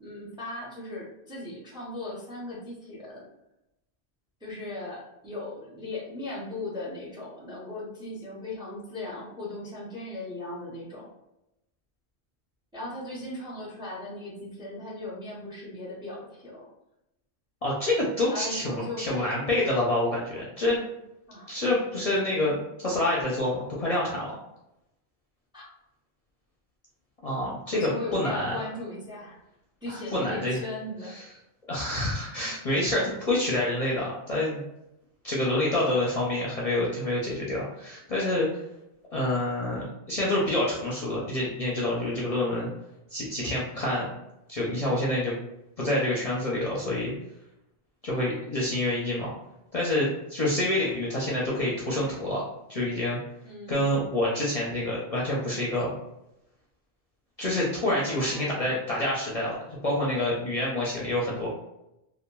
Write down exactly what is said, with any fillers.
嗯发就是自己创作了三个机器人，就是有脸面部的那种，能够进行非常自然互动，像真人一样的那种。然后他最新创作出来的那个机器人，它就有面部识别的表情，哦，这个都然后挺挺就完备的了吧？我感觉这啊，这不是那个特斯拉也在做吗？都快量产了。啊，这个不所以我就要难，关注一下具体的那个不难这圈子。没事儿，不会取代人类的。但这个伦理道德的方面还没有还没有解决掉。但是，嗯、现在都是比较成熟的，并且你也知道，就是这个论文几几天不看，就你像我现在已经不在这个圈子里了，所以就会日新月异嘛。但是就是 C V 领域，它现在都可以图生图了，就已经跟嗯我之前那个完全不是一个，就是突然进入实心打架打架时代了。就包括那个语言模型也有很多